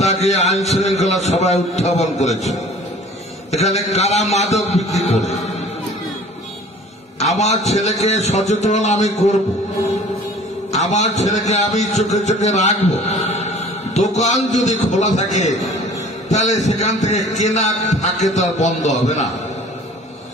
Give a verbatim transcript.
তাকে আইন শৃঙ্খলা সভায় উত্থাপন করেছে। এখানে কারা মাদক বিক্রি করে, আমার ছেলেকে সচেতন আমি করব, আমার ছেলেকে আমি চোখে চোখে রাখবো। দোকান যদি খোলা থাকে তাহলে সেখান থেকে কেনা থাকে তার বন্ধ হবে না।